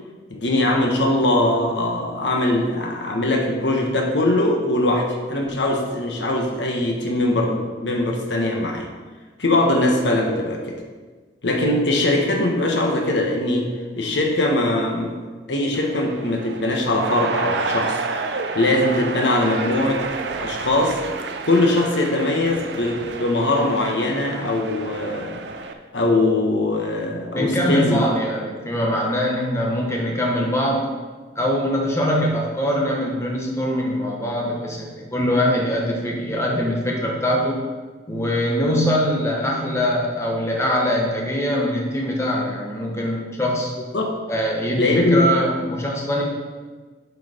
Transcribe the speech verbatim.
اديني يا عم ان شاء الله اعمل اعمل لك البروجكت ده كله ولوحدي. انا مش عاوز مش عاوز اي تيم ممبر ممبرز تانية معايا. في بعض الناس فعلا بتبقى كده، لكن الشركات ما بتبقاش عاوزه كده، لان الشركه ما اي شركه ما تتبناش على فرد شخص، لازم تتبنى على مجموعه اشخاص، كل شخص يتميز بمهاره معينه او او او نكمل بعض، يعني فيما معناه ان احنا ممكن نكمل بعض او نتشارك الافكار، نعمل برين ستورمنج مع بعض بحيث ان كل واحد يقدم يقدم الفكره بتاعته ونوصل لاحلى او لاعلى انتاجيه من التيم بتاعنا. يعني ممكن شخص يدي فكره وشخص ثاني